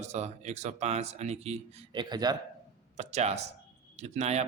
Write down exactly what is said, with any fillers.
सौ एक सौ पाँच यानी कि एक हज़ार पचास इतना आया